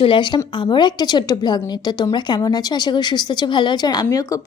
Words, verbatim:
চলে আসলাম আমারও একটা ছোট্ট ব্লগ নিয়ে। তো তোমরা কেমন আছো? আশা করি সুস্থ আছো, ভালো আছো। আর আমিও খুব